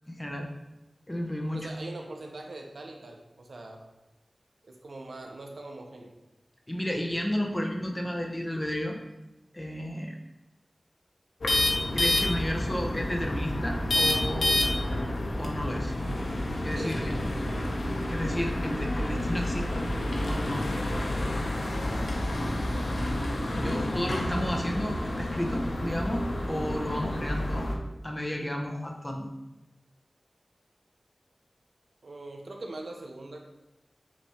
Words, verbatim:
Era, eso fue O mucho. sea, hay un porcentaje de tal y tal. O sea, es como más, no es tan homogéneo. Y mira, y guiándonos por el mismo tema del libre albedrío, eh, ¿crees que el universo es determinista o, o no lo es? Es decir, es decir, ¿el, de- el destino existe o no? Yo, todo lo que estamos haciendo está escrito, digamos, o lo vamos creando a medida que vamos actuando. Mm, creo que más la segunda.